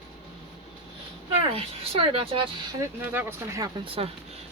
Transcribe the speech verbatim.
Alright, sorry about that. I didn't know that was going to happen, so